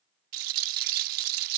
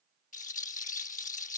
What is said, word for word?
(no speech)